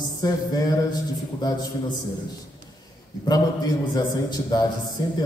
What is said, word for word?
severas dificuldades financeiras. E para mantermos essa entidade centenária,